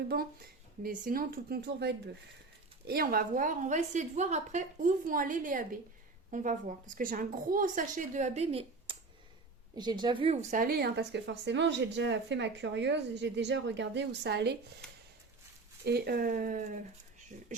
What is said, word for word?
ruban. Mais sinon, tout le contour va être bleu. Et on va voir, on va essayer de voir après où vont aller les A B. On va voir. Parce que j'ai un gros sachet de A B, mais j'ai déjà vu où ça allait. Hein, parce que forcément, j'ai déjà fait ma curieuse. J'ai déjà regardé où ça allait. Et euh,